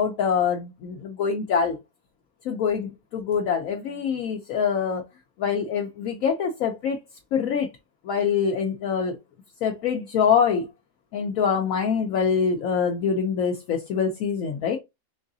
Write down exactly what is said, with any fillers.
about uh, going dull, to going to go dull every uh, while ev- we get a separate spirit while in, uh, separate joy into our mind while uh, during this festival season, right?